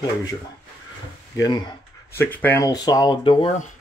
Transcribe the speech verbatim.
closure. Again, six panel solid door.